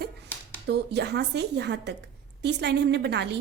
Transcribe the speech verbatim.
तो यहाँ से यहाँ तक तीस लाइनें हमने बना ली।